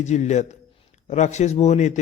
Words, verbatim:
जिल्ह्यात राक्षसभुवन येथे